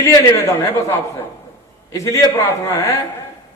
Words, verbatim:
इसलिए निवेदन है बस आपसे, इसलिए प्रार्थना है